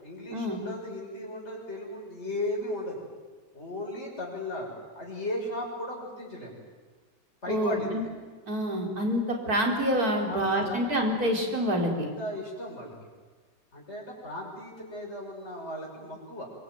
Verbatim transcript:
English ఉండదు, హిందీ ఉండదు, తెలుగు ఏమీ ఉండదు, ఓన్లీ తమిళనాడు. అది ఏ షాప్ కూడా గుర్తించలేదు, పైబడింది. అంత ప్రాంతీయ భాష అంటే అంత ఇష్టం వాళ్ళకి. అంత ఇష్టం వాళ్ళకి. అంటే అంటే ప్రాంతీయత మీద ఉన్న వాళ్ళకి మక్కువ.